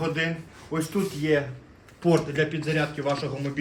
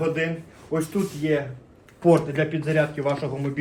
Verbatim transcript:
годин. Ось тут є порт для підзарядки вашого мобільного.